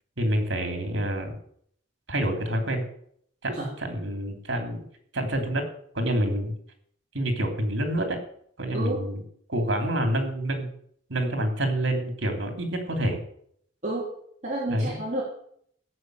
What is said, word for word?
Thì mình phải, ờ, thay đổi cái thói quen chạm Ờ. chạm chạm chạm chân xuống đất. Có nghĩa mình như kiểu mình lướt lướt ấy, có nghĩa Ừ. mình cố gắng là nâng nâng nâng cái bàn chân lên kiểu nó ít nhất có thể. Ừ, thế là mình chạy Đấy. còn được.